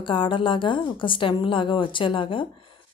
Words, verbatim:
కాడలాగా ఒక స్టెమ్ లాగా వచ్చేలాగా